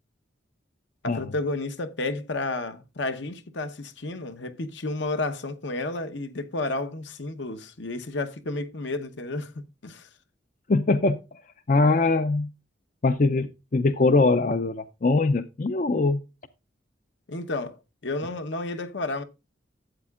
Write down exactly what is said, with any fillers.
A Hum. protagonista pede para para a gente que está assistindo repetir uma oração com ela e decorar alguns símbolos. E aí você já fica meio com medo, entendeu? Ah, mas você, você decorou as orações assim ou. Então, eu não, não ia decorar.